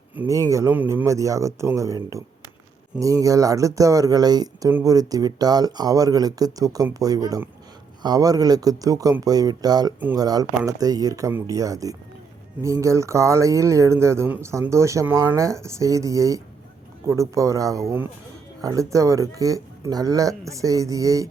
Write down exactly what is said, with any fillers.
நீங்களும் நிம்மதியாக தூங்க வேண்டும். நீங்கள் அடுத்தவர்களை துன்புறுத்திவிட்டால் அவர்களுக்கு தூக்கம் போய்விடும். அவர்களுக்கு தூக்கம் போய்விட்டால் உங்களால் பணத்தை ஈர்க்க முடியாது. நீங்கள் காலையில் எழுந்ததும் சந்தோஷமான செய்தியை கொடுப்பவராகவும் அடுத்தவருக்கு நல்ல செய்தியை